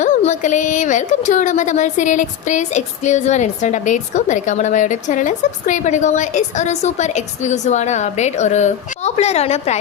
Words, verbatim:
மக்களே, welcome to நம்ம Tamil serial express எக்ஸ்க்ளூசிவான instant அப்டேட்ஸ்க்கு மறக்காம நம்ம யூடியூப் சேனலை சப்ஸ்கிரைப் பண்ணிக்கோங்க. இஸ் ஒரு சூப்பர் எக்ஸ்க்ளூசிவான அப்டேட். ஒரு பாப்புலரான